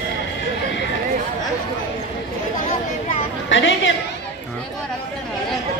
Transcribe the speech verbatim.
Ada